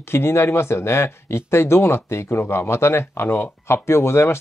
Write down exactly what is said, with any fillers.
気になりますよね。一体どうなっていくのか、またね、あの、発表ございました